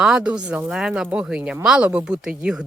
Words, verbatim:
Аду, зелена богиня. Мало би бути їх